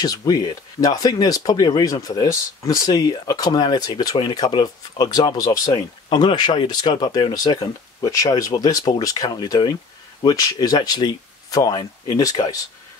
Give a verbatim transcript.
is weird. Now I think there's probably a reason for this. I can see a commonality between a couple of examples I've seen. I'm going to show you the scope up there in a second, which shows what this board is currently doing, which is actually fine in this case.